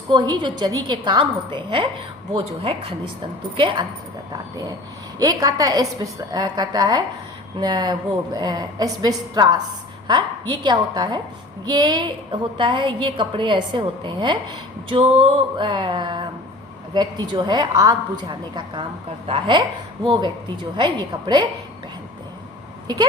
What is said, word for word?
को ही जो जरी के काम होते हैं वो जो है खनिज तंतु के अंतर्गत आते हैं। एक आता है एस्बेस कहता है वो एस्बेस्टास। हाँ, ये क्या होता है? ये होता है, ये कपड़े ऐसे होते हैं जो व्यक्ति जो है आग बुझाने का काम करता है, वो व्यक्ति जो है ये कपड़े पहनते हैं। ठीक है।